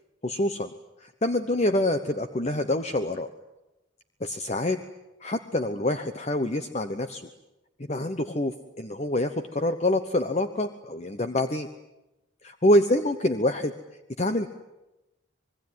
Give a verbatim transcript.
خصوصا لما الدنيا بقى تبقى كلها دوشة وآراء. بس ساعات حتى لو الواحد حاول يسمع لنفسه بيبقى عنده خوف إن هو ياخد قرار غلط في العلاقة أو يندم بعدين. هو إزاي ممكن الواحد يتعامل